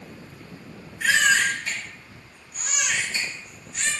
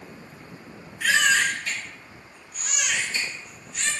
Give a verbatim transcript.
(no speech)